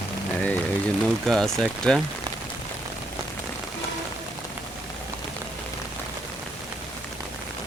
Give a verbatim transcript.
এই ওই যে নৌকা আছে একটা,